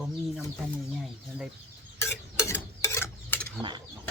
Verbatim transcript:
มีน้ำกันใหญ่ๆนั่นเลยหมัก